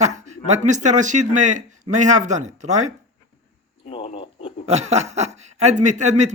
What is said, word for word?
But Mister Rashid may may have done it, right? No, no. admit, admit.